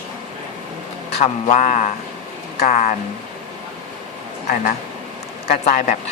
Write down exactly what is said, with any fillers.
คำว่าการอะไรนะกระจายแบบ